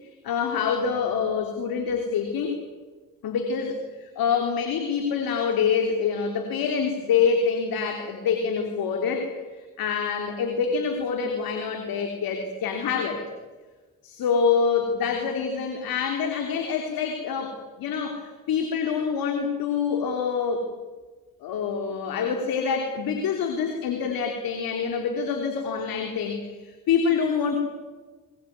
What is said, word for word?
uh, how the uh, student is taking, because uh, many people nowadays, you know, the parents, they think that they can afford it, and if they can afford it, why not their kids can have it. So that's the reason. And then again, it's like, uh, you know, people don't want to uh, uh, I would say that because of this internet thing, and you know, because of this online thing, people don't want